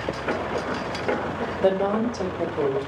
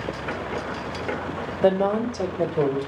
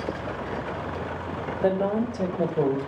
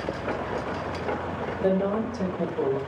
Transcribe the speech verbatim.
The non-technical